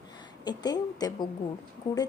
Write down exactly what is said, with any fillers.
এতেও দেব গুড়। গুড়ে